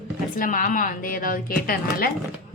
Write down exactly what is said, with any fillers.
கடைசியில் மாமா வந்து ஏதாவது கேட்டதுனால